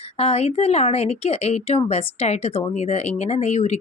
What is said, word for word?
ഇതിലാണ് എനിക്ക് ഏറ്റവും ബെസ്റ്റായിട്ട് തോന്നിയത്. ഇങ്ങനെ നെയ്യ് ഉരുക്കി